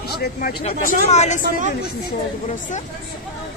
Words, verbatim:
İşletme açıldı. Çin mahallesine dönüşmüş oldu burası.